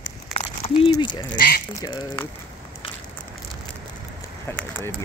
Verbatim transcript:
Here we go. Here we go. Hello, baby.